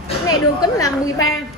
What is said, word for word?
Cái này đường kính là mười ba.